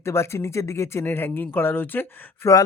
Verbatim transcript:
দেখতে পাচ্ছি নিচের দিকে চেনের হ্যাঙ্গিং করা রয়েছে ফ্লোরাল